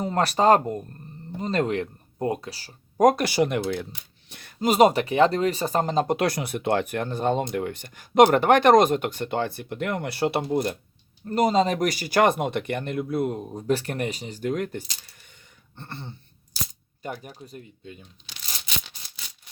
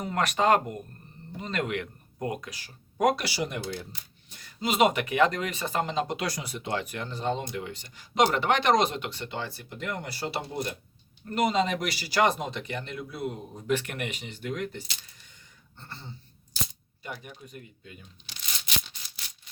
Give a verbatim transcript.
Масштабу, ну, не видно, поки що. Поки що не видно. Ну, знов-таки, я дивився саме на поточну ситуацію, я не загалом дивився. Добре, давайте розвиток ситуації, подивимося, що там буде. Ну, на найближчий час, знов-таки, я не люблю в безкінечність дивитись. Так, дякую за відповіді.